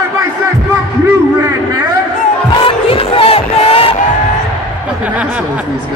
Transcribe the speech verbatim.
Everybody say, fuck you, Red Man! Fuck you, Red Man! Fucking assholes, these guys.